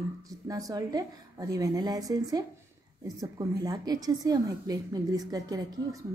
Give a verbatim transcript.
जितना सॉल्ट है और ये वैनिला एसेंस है। इस सबको मिला के अच्छे से हम एक प्लेट में ग्रीस करके रखिए। उसमें